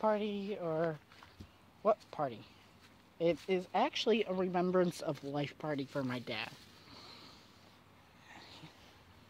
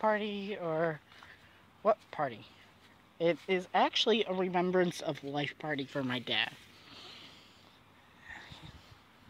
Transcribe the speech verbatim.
party or what party? It is actually a remembrance of life party for my dad.